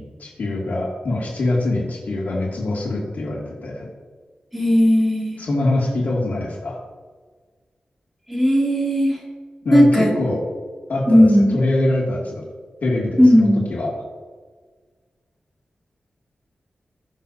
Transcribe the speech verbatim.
地球がのしちがつに地球が滅亡するって言われてて、えー、そんな話聞いたことないですか？えー、なんか結構あったんですよ、うん、取り上げられたんですよ、テレビでその時は。うん